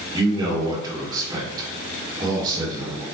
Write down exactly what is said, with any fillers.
You know what to expect. Paul says no more.